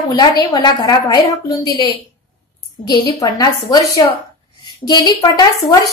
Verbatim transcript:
मुलाने मला घराबाहेर हकलून दिले. गेली पन्नास वर्ष गेली पन्नास वर्ष